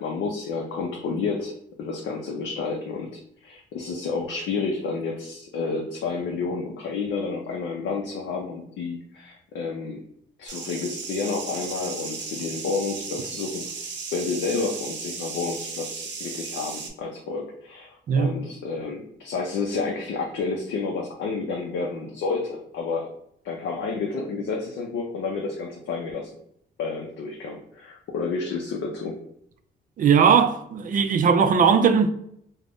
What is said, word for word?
man muss ja kontrolliert das Ganze gestalten und es ist ja auch schwierig, dann jetzt äh, zwei Millionen Ukrainer dann auf einmal im Land zu haben und die ähm, zu registrieren auf einmal und für den Wohnungsplatz zu suchen, wenn wir selber für uns nicht mal Wohnungsplatz wirklich haben als Volk. Ja. Und äh, das heißt, es ist ja eigentlich ein aktuelles Thema, was angegangen werden sollte, aber dann kam ein Gesetzesentwurf und dann wird das Ganze fallen gelassen, weil er nicht durchkam. Oder wie stehst du dazu? Ja, ich, ich habe noch einen anderen